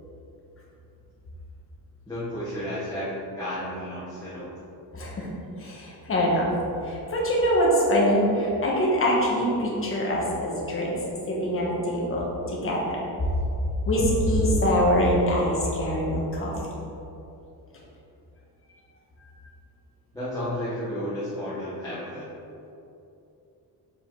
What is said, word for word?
Don't push your edge like God allows, you know. Fair enough. But you know what's funny? I could actually picture us as drinks sitting at a table together. Whiskey, sour, and iced caramel coffee. That sounds like the weirdest bottle ever.